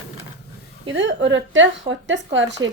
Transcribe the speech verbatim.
ഇത് ഒരൊറ്റ ഒറ്റ സ്ക്വയർ ഷേപ്പ്